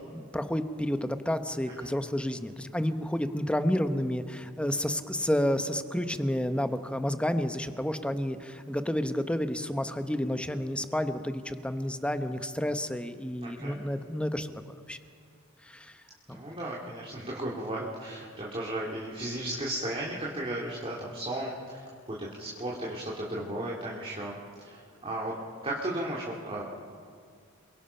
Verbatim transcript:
проходят период адаптации к взрослой жизни. То есть они выходят не травмированными, э, со, ск- со- со скрюченными на бок мозгами за счет того, что они готовились, готовились, с ума сходили, ночами не спали, в итоге что-то там не сдали, у них стрессы, и ну, ну, это, ну, это что такое вообще? Ну да, конечно, такое бывает. Прям тоже и физическое состояние, как ты говоришь, да, там сон, будет спорт или что-то другое там еще. А вот как ты думаешь, вот а,